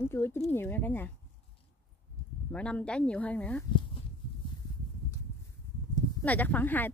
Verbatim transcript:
chưa chín nhiều nha cả nhà. Mỗi năm trái nhiều hơn nữa. Này chắc khoảng hai